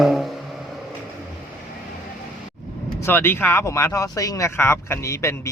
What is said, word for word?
สวัสดีครับผมอาร์ตท่อซิ่งนะครับคันนี้เป็น